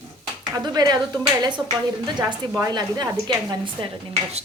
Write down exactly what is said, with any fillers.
ಅದು ಬೇರೆ ಅದು ತುಂಬ ಎಳೆ ಸೊಪ್ಪಾಗಿರೋದ್ರಿಂದ ಜಾಸ್ತಿ ಬಾಯ್ಲ್ ಆಗಿದೆ, ಅದಕ್ಕೆ ಹಂಗೆ ಅನಿಸ್ತಾ ಇರೋದು ನಿಮ್ಗೆ ಅಷ್ಟೇ.